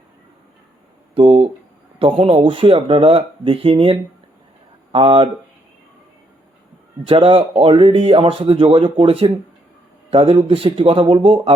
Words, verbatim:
তো তখন অবশ্যই আপনারা দেখিয়ে নিন। আর যারা অলরেডি আমার সাথে যোগাযোগ করেছেন তাদের উদ্দেশ্যে একটি কথা বলবো,